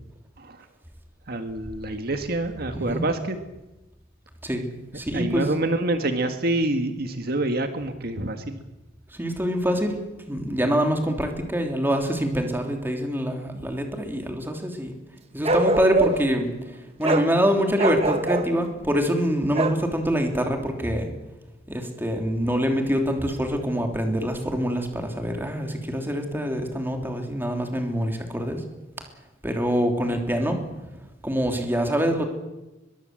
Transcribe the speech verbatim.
a la iglesia a jugar uh-huh. básquet. Sí, sí. Ahí pues, más o menos me enseñaste y, y sí se veía como que fácil. Sí, está bien fácil. Ya nada más con práctica, ya lo haces sin pensar, te dicen la, la letra y ya los haces. Y eso está muy padre porque, bueno, a mí me ha dado mucha libertad creativa. Por eso no me gusta tanto la guitarra, porque este, no le he metido tanto esfuerzo como aprender las fórmulas para saber, ah, si quiero hacer esta, esta nota o así, nada más me memoricé acordes. Pero con el piano, como si ya sabes lo